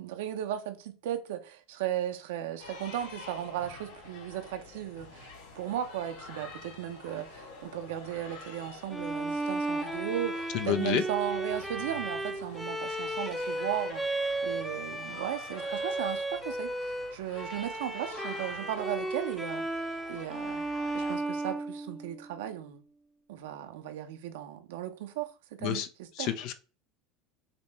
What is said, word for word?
Rien que de voir sa petite tête, je serais je serais je serais contente et ça rendra la chose plus attractive, pour moi, quoi et puis, bah, peut-être même qu'on peut regarder, heu, la télé ensemble, heu, à distance en vidéo, C'est une peut-être bonne même idée. sans rien se dire, mais en fait, c'est un moment passé ensemble à se voir et ouais, c'est franchement, c'est un super conseil. Je je le mettrai en place, j'en par j'en parlerai avec elle et heu et heu et je pense que ça, plus son télétravail, on on va on va y arriver dans dans le confort cette Bah, année, c c'est j'espère. tout ce